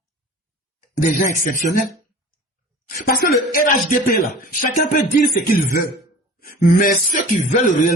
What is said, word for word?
des gens exceptionnels. Parce que le R H D P là, chacun peut dire ce qu'il veut. Mais ceux qui veulent réellement